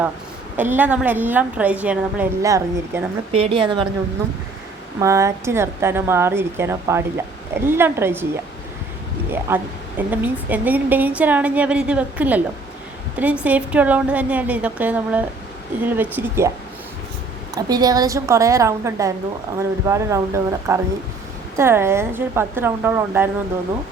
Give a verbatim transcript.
എല്ലാം നമ്മളെല്ലാം ട്രൈ ചെയ്യണം, നമ്മളെല്ലാം അറിഞ്ഞിരിക്കണം. നമ്മൾ പേടിയാന്ന് പറഞ്ഞൊന്നും മാറ്റി നിർത്താനോ മാറിയിരിക്കാനോ പാടില്ല. എല്ലാം ട്രൈ ചെയ്യാം. അത് എന്താ മീൻസ് എന്തെങ്കിലും ഡേഞ്ചർ ആണെങ്കിൽ അവരിത് വെക്കില്ലല്ലോ. ഇത്രയും സേഫ്റ്റി ഉള്ളതുകൊണ്ട് തന്നെയല്ലേ ഇതൊക്കെ നമ്മൾ ഇതിൽ വെച്ചിരിക്കുക. അപ്പോൾ ഇത് ഏകദേശം കുറേ റൗണ്ട് ഉണ്ടായിരുന്നു. അങ്ങനെ ഒരുപാട് റൗണ്ട് അങ്ങനെ കറങ്ങി. ഇത്ര ഏകദേശം ഒരു പത്ത് റൗണ്ടോളം ഉണ്ടായിരുന്നു എന്ന് തോന്നുന്നു.